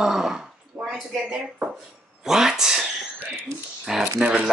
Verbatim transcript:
Want it to get there? What? I have never